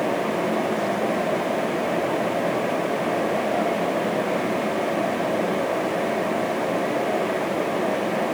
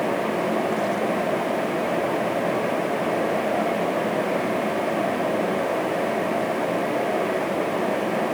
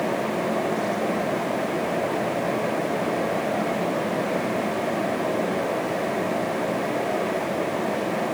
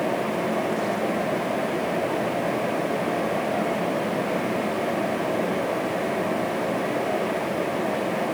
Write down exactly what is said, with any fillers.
(no speech)